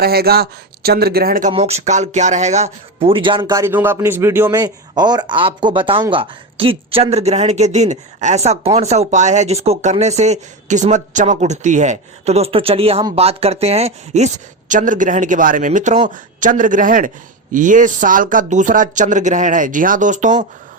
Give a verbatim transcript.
कहेगा, चंद्र ग्रहण का मोक्ष काल क्या रहेगा, पूरी जानकारी दूंगा अपनी इस वीडियो में। और आपको बताऊंगा कि चंद्र ग्रहण के दिन ऐसा कौन सा उपाय है जिसको करने से किस्मत चमक उठती है। तो दोस्तों चलिए हम बात करते हैं इस चंद्र ग्रहण के बारे में। मित्रों, चंद्र ग्रहण ये साल का दूसरा चंद्र ग्रहण है। जी हाँ दोस्तों,